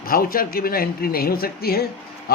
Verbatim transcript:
Voucher के बिना entry नहीं हो सकती है।